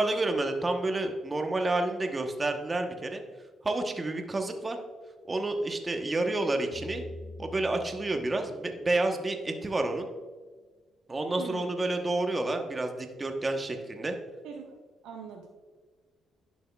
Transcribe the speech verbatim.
göremedi. Tam böyle normal halinde gösterdiler bir kere. Havuç gibi bir kazık var. Onu işte yarıyorlar içini. O böyle açılıyor biraz. Be beyaz bir eti var onun. Ondan sonra onu böyle doğruyorlar. Biraz dikdörtgen şeklinde. Anladım.